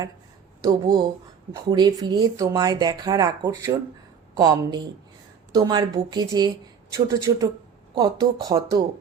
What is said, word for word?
তবুও ঘুরে ফিরে তোমায় দেখার আকর্ষণ কম নেই। তোমার বুকে যে ছোট ছোট কত ক্ষত